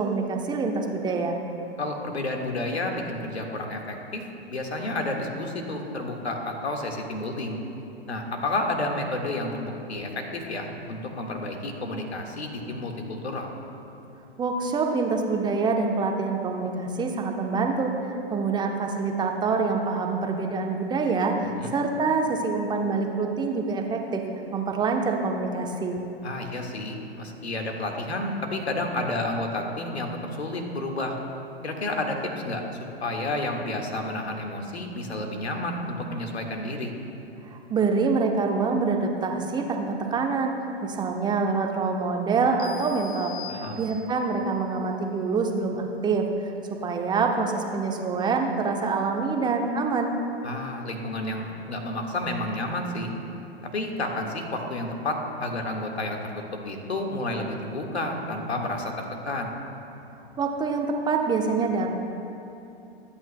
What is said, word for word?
komunikasi lintas budaya. Kalau perbedaan budaya bikin kerja kurang efektif, biasanya ada diskusi tuh terbuka atau sesi team building. Nah, apakah ada metode yang terbukti efektif ya untuk memperbaiki komunikasi di tim multikultural? Workshop lintas budaya dan pelatihan komunikasi sangat membantu. Penggunaan fasilitator yang paham perbedaan budaya serta sesi umpan balik rutin juga efektif memperlancar komunikasi. Ah iya sih, meski ada pelatihan, tapi kadang ada anggota tim yang tetap sulit berubah. Kira-kira ada tips nggak supaya yang biasa menahan emosi bisa lebih nyaman untuk menyesuaikan diri? Beri mereka ruang beradaptasi tanpa tekanan, misalnya lewat role model atau mentor. Paham. Biarkan mereka mengamati dulu sebelum aktif, supaya proses penyesuaian terasa alami dan aman. Ah, lingkungan yang nggak memaksa memang nyaman sih. Tapi kapan sih waktu yang tepat agar anggota yang tertutup itu mulai lebih terbuka tanpa merasa tertekan? Waktu yang tepat biasanya datang